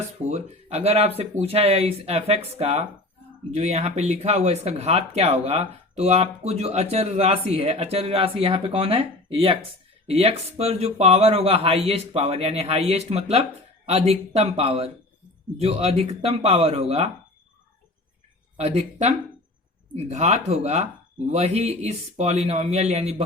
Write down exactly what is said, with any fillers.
four, अगर आपसे पूछा है इस एफ एक्स का जो यहाँ पे लिखा हुआ इसका घात क्या होगा, तो आपको जो अचर राशि है, अचर राशि यहाँ पे कौन है, यक्स, यक्स पर जो पावर होगा हाईएस्ट पावर, यानी हाईएस्ट मतलब अधिकतम पावर, जो अधिकतम पावर होगा, अधिकतम घात होगा, वही इस पॉलिनोमियल यानी